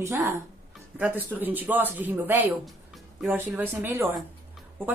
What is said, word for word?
Já, pra textura que a gente gosta, de rímel velho, eu acho que ele vai ser melhor.